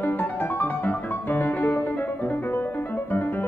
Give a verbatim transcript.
(no speech)